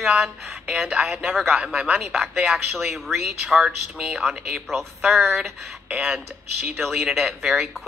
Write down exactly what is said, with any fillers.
and I had never gotten my money back. They actually recharged me on April third, and she deleted it very quickly.